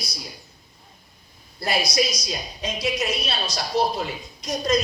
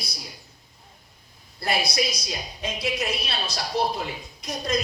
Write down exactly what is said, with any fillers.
La esencia en que creían los apóstoles, que